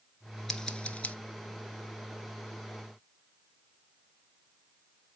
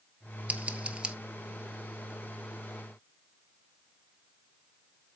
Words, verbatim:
(no speech)